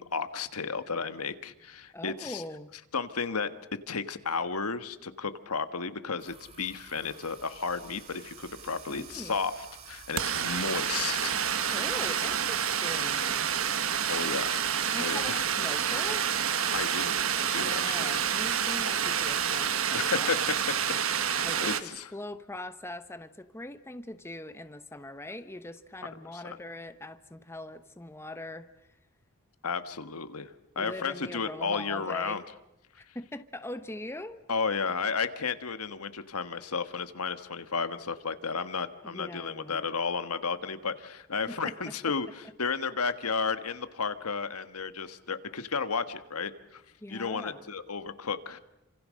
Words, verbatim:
oxtail that I make. It's Oh, something that it takes hours to cook properly because it's beef and it's a, a hard meat, but if you cook it properly, it's mm. soft and it's moist. Oh, interesting. Oh yeah. Do you have a Oh smoker? yeah. I do. Yeah, you seem like you do a smoker. Like it's a It's slow process and it's a great thing to do in the summer, right? You just kind of one hundred percent. monitor it, add some pellets, some water, Absolutely. I have live in friends who the do it aroma all year all day. round. Oh, do you? Oh yeah, I, I can't do it in the wintertime myself when it's minus twenty-five and stuff like that. I'm not I'm not dealing with Yeah. that at all on my balcony. But I have friends who they're in their backyard in the parka and they're just they're because you got to watch it, right? You don't want it Yeah. to overcook.